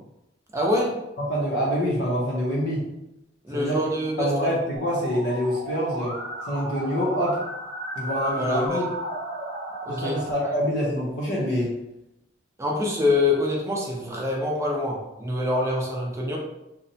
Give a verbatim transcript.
Ah ouais? Pas fan de... Ah bah oui, je suis un grand fan de Wemby. Ça veut Le dire que joueur de moi, mon basket? rêve, c'est quoi? C'est d'aller aux Spurs, euh, San Antonio, hop, et voir un match de Voilà. Wemby. Ce Ok. sera, ce sera à Miami la saison prochaine, mais En plus, euh, honnêtement, c'est vraiment pas loin. Nouvelle-Orléans, San Antonio.